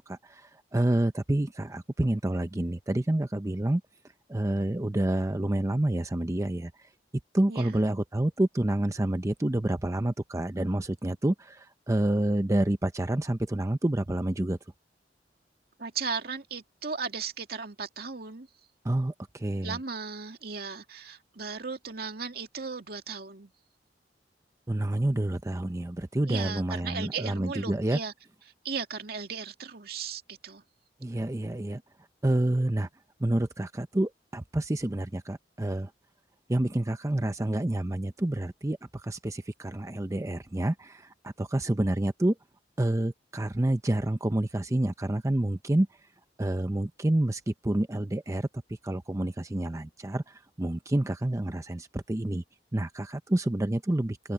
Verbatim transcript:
Kak. Eee, tapi Kak, aku pengen tahu lagi nih, tadi kan Kakak bilang, eee, udah lumayan lama ya sama dia ya. Itu kalau Iya. boleh aku tahu tuh tunangan sama dia tuh udah berapa lama tuh, Kak? Dan maksudnya tuh, eee, dari pacaran sampai tunangan tuh berapa lama juga tuh? Pacaran itu ada sekitar empat tahun. Oh, oke. Lama, iya. Baru tunangan itu dua tahun. Tunangannya udah dua tahun ya, berarti udah Iya, karena lumayan L D R lama mulu, juga ya? iya. Iya, karena L D R terus, gitu. Iya iya iya. Eee, nah, menurut Kakak tuh apa sih sebenarnya, Kak, eee, yang bikin Kakak ngerasa nggak nyamannya tuh berarti apakah spesifik karena L D R-nya ataukah sebenarnya tuh, eee, karena jarang komunikasinya? Karena kan mungkin, eee, mungkin meskipun L D R tapi kalau komunikasinya lancar, mungkin Kakak nggak ngerasain seperti ini. Nah, Kakak tuh sebenarnya tuh lebih ke